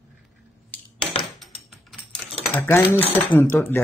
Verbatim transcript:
Acá en este punto le